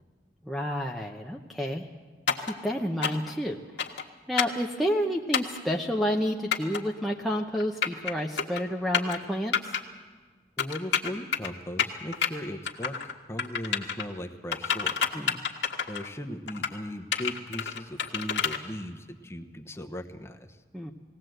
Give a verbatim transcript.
Right. Okay. I'll keep that in mind too. Now, is there anything special I need to do with my compost before I spread it around my plants? Well, before you compost, make sure it's dark, crumbly, and smells like fresh soil. Hmm. There shouldn't be any big pieces of food or leaves that you can still recognize. Hmm.